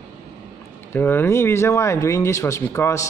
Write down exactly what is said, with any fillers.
The only reason why I'm doing this was because